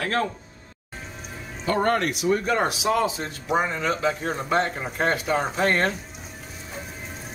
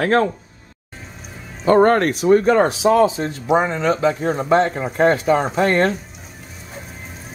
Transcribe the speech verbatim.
Hang on. Alrighty, so we've got our sausage browning up back here in the back in our cast iron pan.